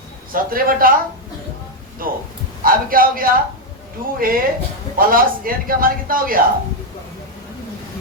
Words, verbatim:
सत्रह बटा दो। अब क्या हो गया, टू ए प्लस एन का मान कितना हो गया,